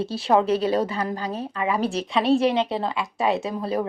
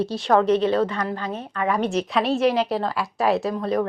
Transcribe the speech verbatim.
কি স্বর্গে গেলেও ধান ভাঙে, আর আমি যেখানেই যাই না কেন একটা আইটেম হলেও